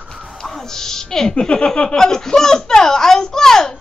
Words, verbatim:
Oh shit! I was close though. I was close.